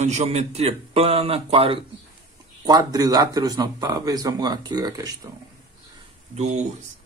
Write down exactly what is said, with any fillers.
Geometria plana, quadriláteros notáveis. Vamos lá aqui a questão do